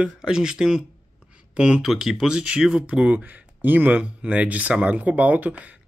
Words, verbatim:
A gente tem um ponto aqui positivo para o ímã, né, de samarium cobalto,